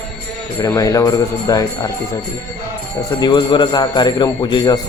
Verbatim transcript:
इकडे महिला वर्ग सुद्धा आहेत आरतीसाठी. असं दिवसभराचा हा कार्यक्रम पूजेचा असतो.